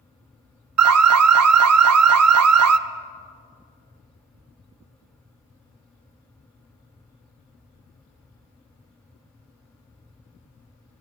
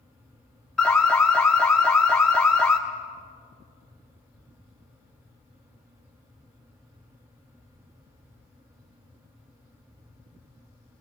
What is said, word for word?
(no speech)